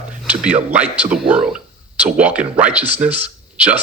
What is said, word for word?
to be a light to the world, to walk in righteousness,